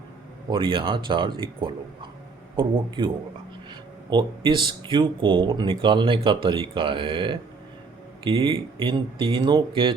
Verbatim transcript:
और यहाँ charge equal होगा, और वो क्यू होगा। और इस क्यू को निकालने का तरीका है कि इन तीनों के